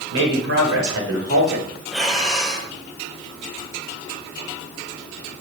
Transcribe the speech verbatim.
Making progress had been halted.